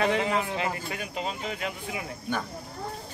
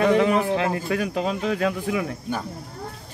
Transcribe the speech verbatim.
মাছ খায়নি তখন তো জ্যান্ত ছিল না।